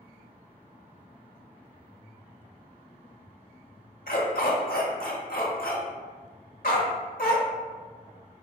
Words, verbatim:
(no speech)